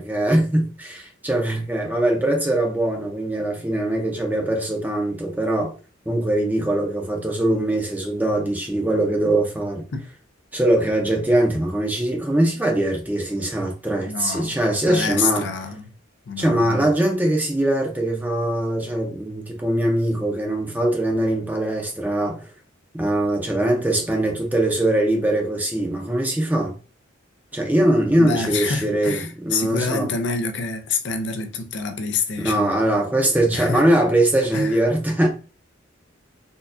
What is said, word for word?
Perché, cioè, perché, vabbè, il prezzo era buono, quindi alla fine non è che ci abbia perso tanto, però comunque è ridicolo che ho fatto solo un mese su dodici di quello che dovevo fare. Solo che oggettivamente, ma come, ci- come si fa a divertirsi in sala attrezzi? No, Cioè, si esce, ma, palestra. cioè, ma la gente che si diverte, che fa, cioè, tipo un mio amico che non fa altro che andare in palestra, eh, cioè veramente spende tutte le sue ore libere così, ma come si fa? Cioè, io non, io non Beh, ci riuscirei, non lo sicuramente è so. meglio che spenderle tutte alla PlayStation. No, allora, questo è, cioè, ma noi la PlayStation è divertente.